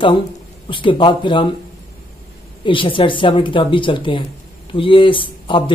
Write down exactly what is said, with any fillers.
हूँ। उसके बाद फिर हम एशिया सेट सेवन की तरफ भी चलते हैं। तो ये आप